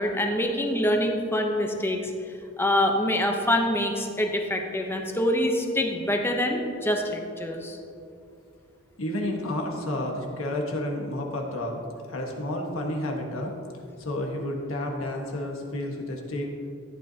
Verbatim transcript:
and making learning fun mistakes uh, may, uh, fun makes it effective, and stories stick better than just lectures. Even in arts, uh, the character in Mohapatra had a small funny habit. uh, So he would tap dancers' face with a stick